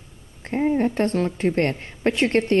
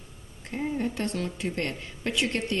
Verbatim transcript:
Okay, that doesn't look too bad, but you get the